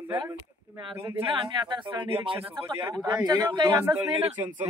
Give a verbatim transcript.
तुम्ही अर्ज दिला, आम्ही आता स्थळ निरीक्षणाचा पत्र आमच्या जो काही अंदाज नाही ना